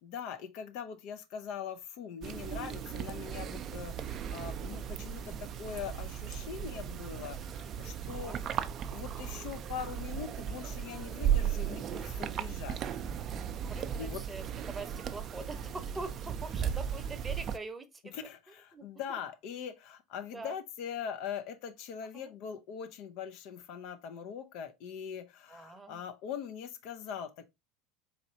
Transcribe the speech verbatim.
Да, и когда вот я сказала: "Фу, мне не нравится", на меня вот, э, а, ну, почему-то такое ощущение было, что вот ещё пару минут, и больше я не выдержу, и мне хочется убежать. Вот. Прыгнуть, э, с этого с теплохода тоже доплыть до берега и уйти, да? Да, и, а, Да. видать, э, э, этот человек Ага. был очень большим фанатом рока, и, А. а, он мне сказал так